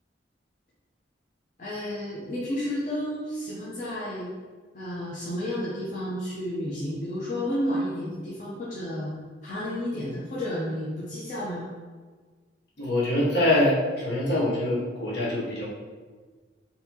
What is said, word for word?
呃，你平时都喜欢在呃什么样的地方去旅行？比如说温暖一点的地方，或者寒冷一点的，或者你不计较的？我觉得在首先在我这个国家就比较